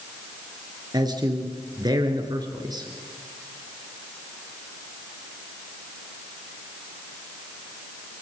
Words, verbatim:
as to there in the first place.